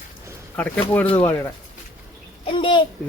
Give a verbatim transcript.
കടക്കെ പോരുത് പാടിയുടെ